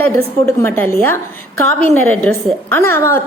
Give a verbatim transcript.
Dress போட்டுக்க மாட்டா இல்லையா, காவி நிற ட்ரெஸ். ஆனா அவ